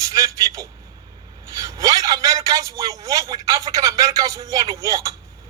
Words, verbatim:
slave people. White Americans will work with African Americans who want to work.